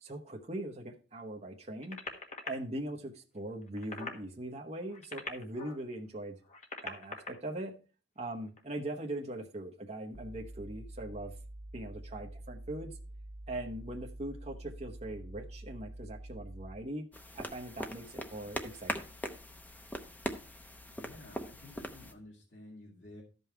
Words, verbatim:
so quickly. It was like an hour by train, and being able to explore really easily that way. So I really, really enjoyed that aspect of it. Um, and I definitely did enjoy the food. Like I'm, I'm a big foodie, so I love being able to try different foods. And when the food culture feels very rich and like there's actually a lot of variety, I find that that makes it more exciting. Yeah, I can kind of understand you there.